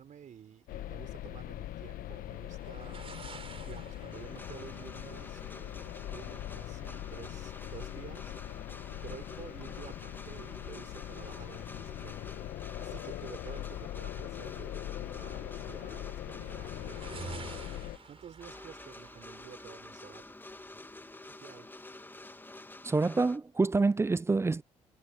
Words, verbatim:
Me, y me gusta tomarme mi tiempo, me gusta, digamos, cuando yo me quedo viernes, viernes, tres, dos días, breako y un día y lo hice para bajar la música. Así que de repente, ¿cuántos días crees que me convenció de darme Sorata? Sorata, justamente esto es